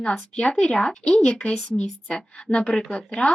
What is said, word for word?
У нас п'ятий ряд і якесь місце. Наприклад, раз,